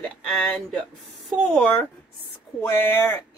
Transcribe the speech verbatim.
and four square